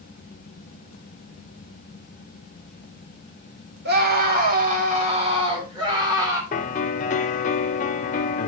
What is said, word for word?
(no speech)